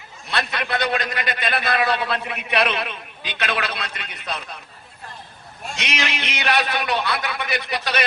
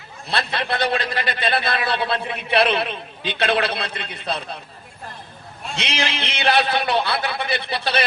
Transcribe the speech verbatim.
మంత్రి పదవి కూడా ఎందుకంటే తెలంగాణలో ఒక మంత్రికి ఇచ్చారు, ఇక్కడ కూడా ఒక మంత్రికి ఇస్తారు. ఈ ఈ రాష్ట్రంలో ఆంధ్రప్రదేశ్ కొత్తగా